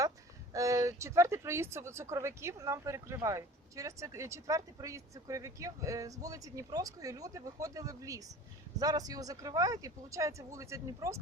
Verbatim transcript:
Четвертий проїзд цукровиків нам перекривають. Через четвертий проїзд цукровиків з вулиці Дніпровської люди виходили в ліс. Зараз його закривають і, виходить, вулиця Дніпровська